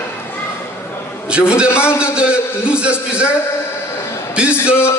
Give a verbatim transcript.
Je vous demande de nous excuser puisque